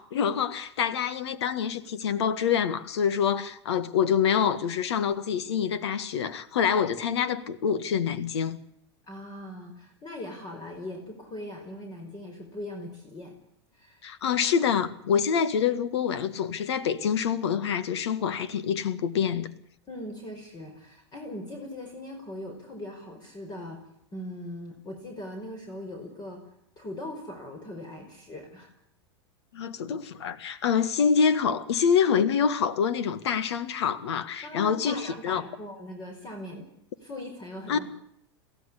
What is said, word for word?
然后大家因为当年是提前报志愿嘛，所以说呃我就没有就是上到自己心仪的大学，后来我就参加的补录去了南京。啊，那也好了，也不亏啊，因为南京也是不一样的体验。嗯，是的，我现在觉得如果我要总是在北京生活的话，就生活还挺一成不变的。嗯，确实。哎，你记不记得新街口有特别好吃的？嗯，我记得那个时候有一个土豆粉儿，我特别爱吃。然后土豆粉儿，嗯，新街口，新街口因为有好多那种大商场嘛，然后啊，具大体的。商场，然后那个下面负一层有很